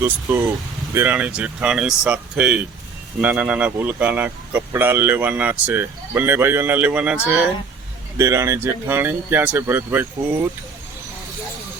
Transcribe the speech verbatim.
દોસ્તો દેરાણી જેઠાણી સાથે નાના નાના ભૂલકાના કપડા લેવાના છે. બંને ભાઈઓના લેવાના છે. દેરાણી જેઠાણી ક્યાં છે? ભરતભાઈ ફૂટ